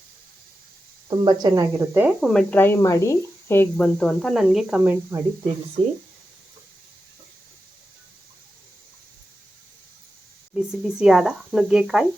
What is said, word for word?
ತುಂಬ ಚೆನ್ನಾಗಿರುತ್ತೆ. ಒಮ್ಮೆ ಟ್ರೈ ಮಾಡಿ ಹೇಗೆ ಬಂತು ಅಂತ ನನಗೆ ಕಮೆಂಟ್ ಮಾಡಿ ತಿಳಿಸಿ. ಬಿಸಿ ಬಿಸಿಯಾದ ನುಗ್ಗೆಕಾಯಿ